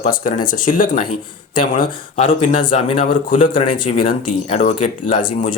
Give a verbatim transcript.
तपास करण्याचा शिल्लक नाही, त्यामुळे आरोपींना जामिनावर खुलं करण्याची विनंती ॲडव्होकेट लाझिम मुजावर